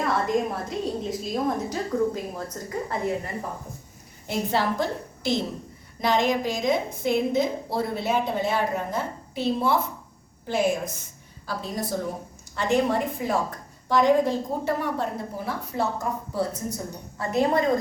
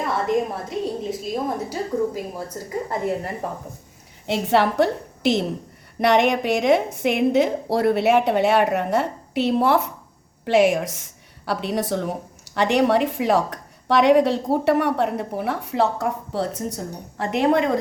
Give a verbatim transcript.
அதே மாதிரி இங்கிலீஷ்லேயும் வந்துட்டு குரூப்பிங் வேர்ட்ஸ் இருக்குது, அது என்னன்னு பார்ப்போம். Example team. நிறைய பேர் சேர்ந்து ஒரு விளையாட்டை விளையாடுறாங்க, டீம் ஆஃப் பிளேயர்ஸ் அப்படின்னு சொல்லுவோம். அதே மாதிரி ஃப்ளாக், பறவைகள் கூட்டமாக பறந்து போனால் ஃப்ளாக் ஆஃப் பேர்ட்ஸ்ன்னு சொல்லுவோம். அதே மாதிரி ஒரு